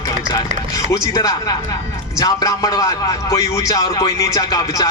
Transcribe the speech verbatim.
का विचार है। उसी तरह जहां ब्राह्मणवाद कोई ऊंचा और कोई नीचा का विचार